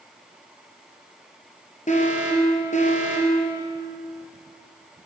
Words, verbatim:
(no speech)